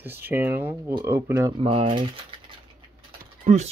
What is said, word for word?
this channel will open up my booster